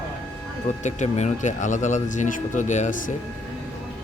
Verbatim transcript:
প্রত্যেকটা মেনুতে আলাদা আলাদা জিনিসপত্র দেওয়া আছে।